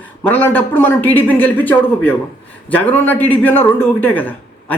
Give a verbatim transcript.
మరి అలాంటప్పుడు మనం టీడీపీని గెలిపించి ఎవరికి ఉపయోగం? జగన్ ఉన్న టీడీపీ ఉన్న రెండు ఒకటే కదా.